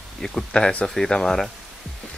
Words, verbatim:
ये कुत्ता है सफेद हमारा।